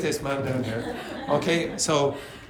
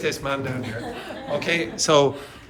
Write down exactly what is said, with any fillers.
this man down here. Okay, so